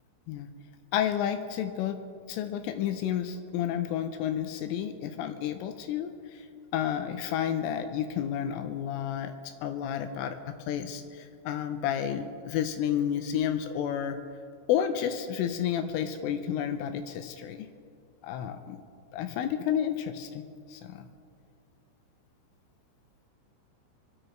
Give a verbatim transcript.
Yeah. I like to go to look at museums when I'm going to a new city if I'm able to. Uh, I find that you can learn a lot, a lot about a place um, by visiting museums or or just visiting a place where you can learn about its history. Um, I find it kind of interesting. So